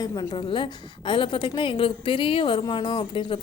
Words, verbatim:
பண்ணுறோம்ல, அதில் பார்த்திங்கன்னா எங்களுக்கு பெரிய வருமானம் அப்படின்றது